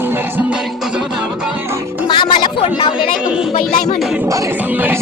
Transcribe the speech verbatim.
मामाला फोन लावलेला आहे, तो मुंबईला आहे म्हणून.